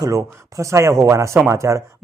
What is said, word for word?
લો ફસાયા હોવાના સમાચાર